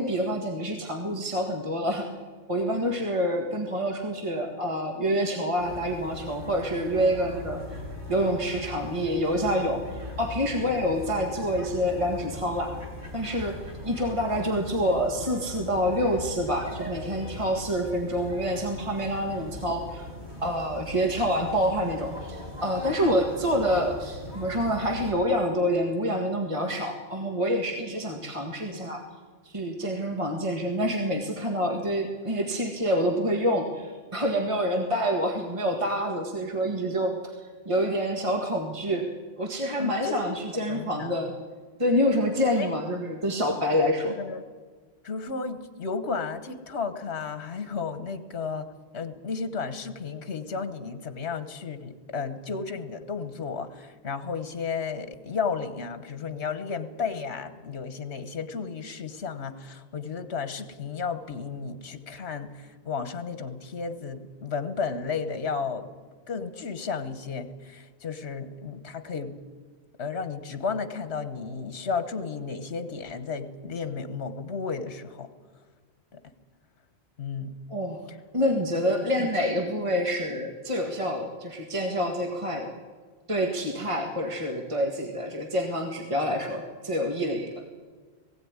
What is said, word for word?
比的话简直是强度就小很多了。我一般都是跟朋友出去，呃，约约球啊，打羽毛球，或者是约一个那个游泳池场地游一下泳。哦，平时我也有在做一些燃脂操啦，但是一周大概就是做四次到六次吧，就每天跳四十分钟，有点像帕梅拉那种操，呃，直接跳完暴汗那种。呃，但是我做的怎么说呢，还是有氧的多一点，无氧运动比较少。然后我也是一直想尝试一下去健身房健身，但是每次看到一堆那些器械我都不会用，然后也没有人带我，也没有搭子，所以说一直就有一点小恐惧。我其实还蛮想去健身房的，对，你有什么建议吗？就是对小白来说，比如说油管啊、TikTok 啊，还有那个呃那些短视频，可以教你怎么样去呃纠正你的动作，然后一些要领啊，比如说你要练背啊，有一些哪些注意事项啊，我觉得短视频要比你去看网上那种帖子文本类的要更具象一些。就是它可以，呃，让你直观的看到你需要注意哪些点，在练某某个部位的时候，对，嗯，哦，那你觉得练哪个部位是最有效的，就是见效最快的，对体态或者是对自己的这个健康指标来说最有益的一个？